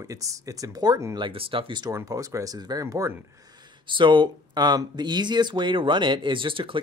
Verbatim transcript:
it's it's important, like the stuff you store in Postgres is very important. So um, the easiest way to run it is just to click